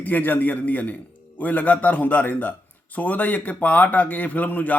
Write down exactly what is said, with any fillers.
ਕੀਤੀਆਂ ਜਾਂਦੀਆਂ ਰਹਿੰਦੀਆਂ ਨੇ, ਉਹ ਇਹ ਲਗਾਤਾਰ ਹੁੰਦਾ ਰਹਿੰਦਾ। ਸੋ ਉਹਦਾ ਹੀ ਇੱਕ ਪਾਰਟ ਆ ਕਿ ਇਹ ਫਿਲਮ ਨੂੰ